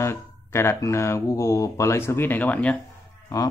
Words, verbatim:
cài đặt Google Play Service này các bạn nhé. Đó,